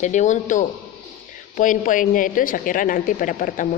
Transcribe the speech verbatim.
Jadi untuk poin-poinnya itu saya kira nanti pada pertemuan